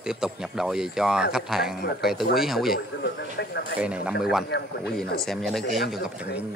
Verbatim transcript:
Tiếp tục nhập đồ về cho khách hàng một cây tứ quý ha quý vị. Cây này năm mươi oanh, quý vị nào xem nhớ đăng ký cho cập nhật những